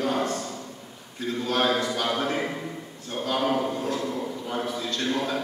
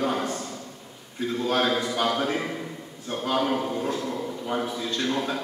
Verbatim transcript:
Danas pri dogovarjanju s partnerji za parno dolgoročno aktualnost sljedeće note.